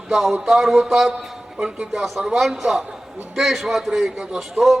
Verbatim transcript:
अवतार होतात, परंतु त्या सर्वांचा उद्देश मात्र एकच असतो